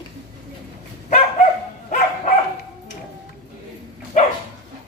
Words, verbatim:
(no speech)